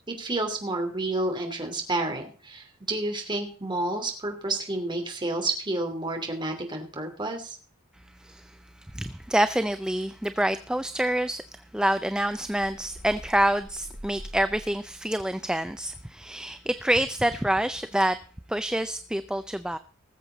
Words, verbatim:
It feels more real and transparent. Do you think malls purposely make sales feel more dramatic on purpose? Definitely, the bright posters, loud announcements, and crowds make everything feel intense. It creates that rush that pushes people to buy.